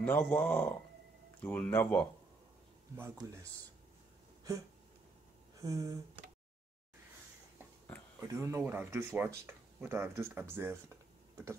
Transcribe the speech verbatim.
Never. You will never. My goodness. I don't know what I've just watched, what I've just observed, but the